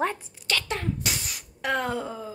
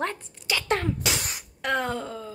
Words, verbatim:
Let's get them! Oh.